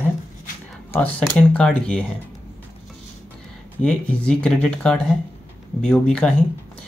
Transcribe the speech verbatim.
है और second card ये है, ये इजी क्रेडिट कार्ड है बी ओ बी का ही।